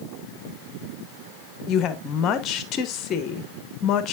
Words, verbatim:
You have much to see, much